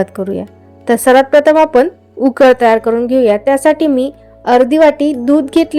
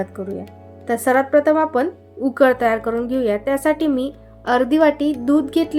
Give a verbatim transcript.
करूया. तर सर्वात प्रथम आपण उकळ तयार करून घेऊया. त्यासाठी मी अर्धी वाटी दूध घेतले